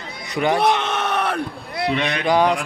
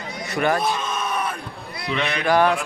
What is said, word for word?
সুরাজ সুরাজ